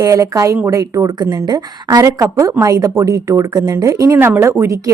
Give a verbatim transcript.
ഏലക്കായും കൂടെ ഇട്ട് കൊടുക്കുന്നുണ്ട്. അര കപ്പ് മൈദപ്പൊടി ഇട്ട് കൊടുക്കുന്നുണ്ട്. ഇനി നമ്മൾ ഉരുക്കി